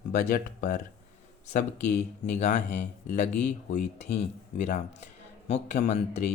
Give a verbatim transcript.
Budget पर सबकी निगाहें लगी हुई थीं। विराम। मुख्यमंत्री